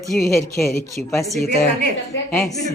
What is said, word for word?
થયું હેર ખેર બસ હે